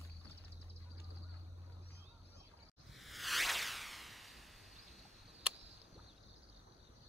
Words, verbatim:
(no speech)